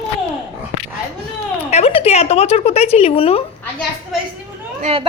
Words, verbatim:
বুনু তুই এত বছর কোথায় ছিলি বুনু? আজ আসতে পারিসনি বুনু?